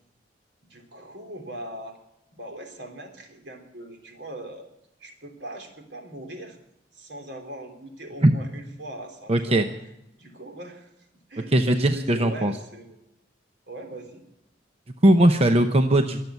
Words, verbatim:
Du coup, bah, bah ouais, ça m'intrigue un peu. Tu vois, euh, je peux pas, je peux pas mourir sans avoir goûté au moins une fois à ça, tu Ok, vois. Du coup, ouais, ok, je vais te dire ce que j'en ouais, pense. c'est... Ouais, vas-y. Du coup, moi, je suis allé au Cambodge.